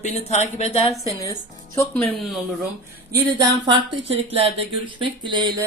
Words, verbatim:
Beni takip ederseniz çok memnun olurum. Yeniden farklı içeriklerde görüşmek dileğiyle.